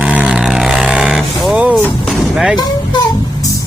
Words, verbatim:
Oh, Meg.